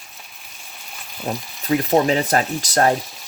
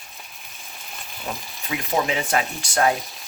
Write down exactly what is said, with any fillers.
um, three to four minutes on each side.